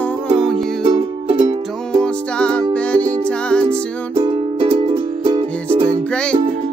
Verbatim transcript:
you don't stop anytime soon. It's been great.